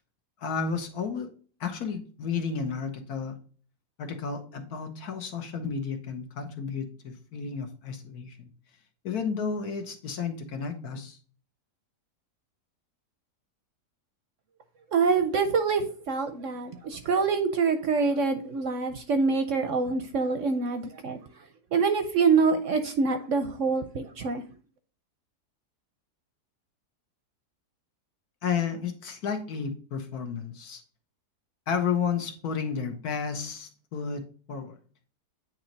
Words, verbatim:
I was al- actually reading an article article about how social media can contribute to feeling of isolation, even though it's designed to connect us. I've definitely felt that. Scrolling through curated lives can make your own feel inadequate, even if you know it's not the whole picture. And it's like a performance. Everyone's putting their best foot forward.